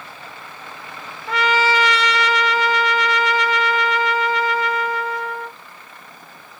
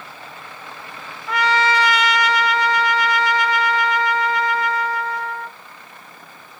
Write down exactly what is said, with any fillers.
(no speech)